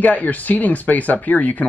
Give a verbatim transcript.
You got your seating space up here. You can